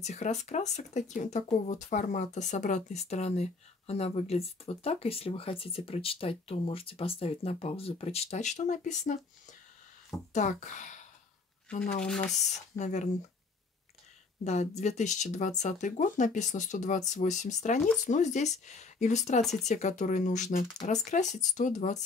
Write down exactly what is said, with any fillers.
этих раскрасок таким, такого вот формата с обратной стороны. Она выглядит вот так. Если вы хотите прочитать, то можете поставить на паузу и прочитать, что написано. Так, она у нас, наверное, да, две тысячи двадцатый год. Написано сто двадцать восемь страниц. Но здесь иллюстрации те, которые нужно раскрасить, сто двадцать.